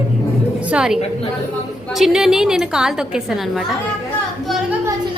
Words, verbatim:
Sorry చిన్నని నేను కాలు తొక్కేసాను అనమాట.